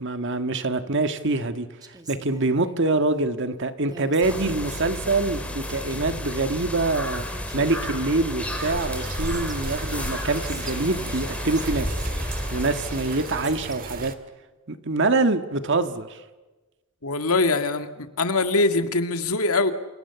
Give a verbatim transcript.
ما ما مش هنتناقش فيها دي. لكن بيمط يا راجل، ده انت انت بادي المسلسل في كائنات غريبة، ملك الليل وبتاع رايحين ياخدوا مكان في الجليد بيقتلوا في ناس، وناس ميتة عايشة وحاجات. م- ملل، بتهزر. والله يعني انا انا مليت، يمكن مش ذوقي قوي.